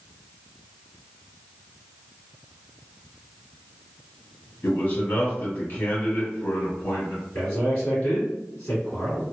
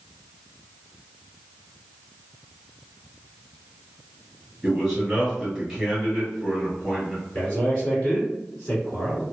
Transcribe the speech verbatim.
It was enough that the candidate for an appointment. As I expected, said Poirot.